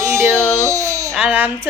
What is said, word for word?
Video. आज आमचं